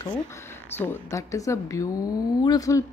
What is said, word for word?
So that is a beautiful